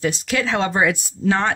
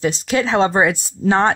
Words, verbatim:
this kit. However, it's not